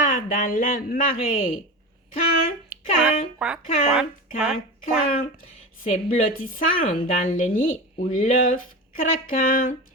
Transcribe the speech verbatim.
dans la marée. Quand, quand, quand, quand, quand. C'est blottissant dans le nid ou l'œuf craquant.